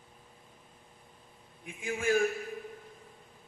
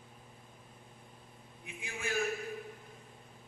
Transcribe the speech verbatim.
If you will